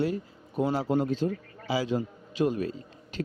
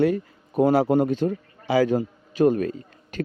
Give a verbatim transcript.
কোনো না কোনো কিছুর আয়োজন চলবেই। ঠিক